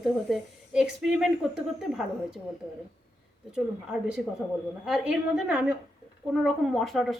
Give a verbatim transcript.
হতে হতে এক্সপেরিমেন্ট করতে করতে ভালো হয়েছে বলতে পারেন। তো চলুন আর বেশি কথা বলবো না। আর এর মধ্যে না আমি কোনো রকম মশলা টশলা